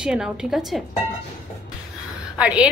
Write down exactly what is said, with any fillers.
নাও, ঠিক আছে? আর এর